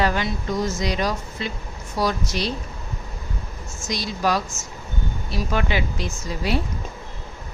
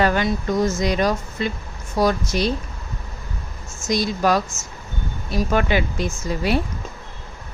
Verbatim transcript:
seven two zero flip four G seal box imported piece live